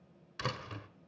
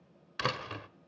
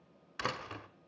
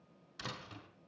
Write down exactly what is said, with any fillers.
(no speech)